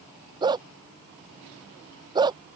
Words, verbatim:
(no speech)